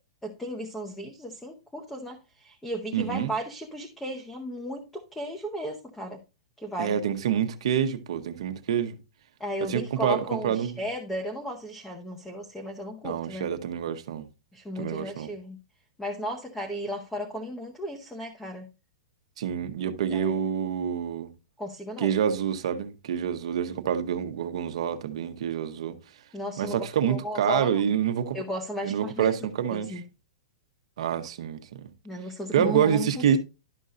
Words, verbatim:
Eu tenho visto uns vídeos assim, curtos, né? E eu vi que vai Uhum. vários tipos de queijo. E é muito queijo mesmo, cara. Que É, vai. tem que ser muito queijo, pô, tem que ser muito queijo. É, Eu eu tinha vi que comprar, colocam o comprado. cheddar. Eu não gosto de cheddar, não sei você, mas eu não Não, curto, né? cheddar também não gosto, não. Acho Também muito não gosto, não. enjoativo. Mas nossa, cara, e lá fora comem muito isso, né, cara? Sim, e eu peguei É, o consigo queijo não. azul, sabe? Queijo azul, deve ter comprado gorgon- gorgonzola também, queijo azul. Nossa, eu Mas não só que gosto fica de muito gorgonzola, caro e não. eu não vou, Eu comp- gosto mais eu não de vou comprar isso parmesão nunca mais. mesmo. Ah, sim, sim. É gostoso. Pior, eu gosto desses Muito. queijos.